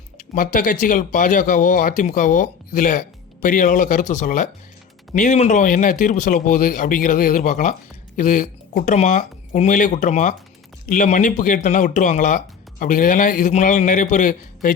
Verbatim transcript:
மற்ற கட்சிகள் பாஜகவோ அதிமுகவோ இதில் பெரிய அளவில் கருத்து சொல்லலை. நீதிமன்றம் என்ன தீர்ப்பு சொல்ல போகுது அப்படிங்கிறது எதிர்பார்க்கலாம். இது குற்றமா, உண்மையிலே குற்றமா, இல்லை மன்னிப்பு கேட்டோன்னா விட்டுருவாங்களா அப்படிங்கிறது. ஏன்னா இதுக்கு முன்னால் நிறைய பேர்